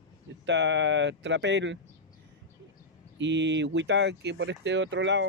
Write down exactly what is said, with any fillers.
está Trapel y Huitá, que por este otro lado